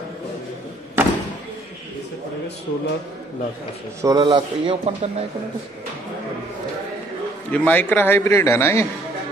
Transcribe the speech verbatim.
सोलह लाख सोलह लाख ये ओपन करना है। ये माइक्रो हाइब्रिड है ना ये।